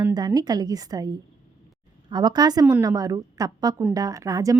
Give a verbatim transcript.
ఆనందాన్ని కలిగిస్తాయి. అవకాశం ఉన్నవారు తప్పకుండా రాజమండ్రి